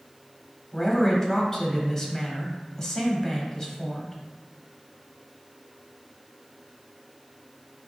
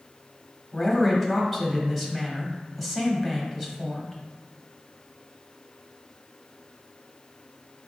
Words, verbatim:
Wherever it drops it in this manner, a sandbank is formed.